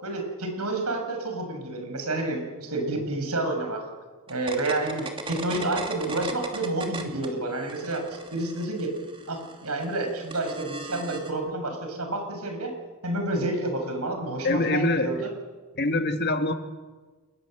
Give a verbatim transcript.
Böyle teknolojik aletler çok hobimdi benim. Mesela ne bileyim işte gidip bilgisayar oynamak e, veya hani teknolojik aletle uğraşmak bir hobi gibi geliyordu bana. Yani mesela birisi dese ki ah ya Emre şurada işte bilgisayarda bir problem var işte şuna bak dese bile hem böyle zevkle bakıyordum anladın mı? Hoşuma Emre, Emre, Emre mesela bunu